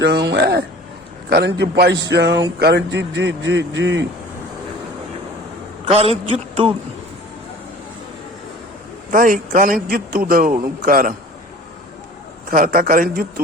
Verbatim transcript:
Então, é, carente de paixão, carente de, de, de, carente de tudo. Tá aí, carente de tudo o cara. O cara tá carente de tudo.